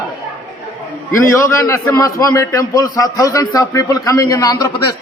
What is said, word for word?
In Yoga Narasimha Swami temple, thousands of people coming in Andhra Pradesh.